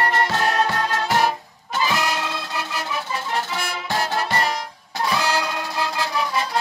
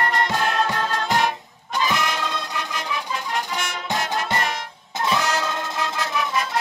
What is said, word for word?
(no speech)